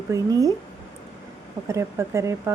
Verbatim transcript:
పోయినాయి. ఒక రెప్ప కరివేపాకు